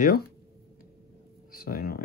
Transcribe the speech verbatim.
So, you know,